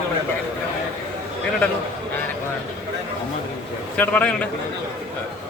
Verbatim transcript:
എങ്ങനെയുണ്ടായിരുന്നു ചേട്ടാ? പടം എങ്ങനെയുണ്ട്?